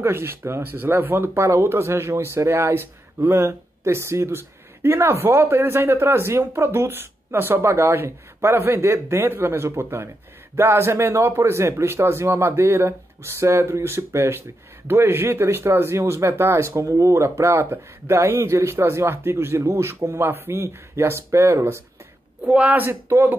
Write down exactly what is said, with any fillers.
longas distâncias, levando para outras regiões cereais, lã, tecidos. E na volta eles ainda traziam produtos na sua bagagem para vender dentro da Mesopotâmia. Da Ásia Menor, por exemplo, eles traziam a madeira, o cedro e o cipestre. Do Egito, eles traziam os metais, como o ouro, a prata. Da Índia, eles traziam artigos de luxo, como o marfim e as pérolas. Quase todo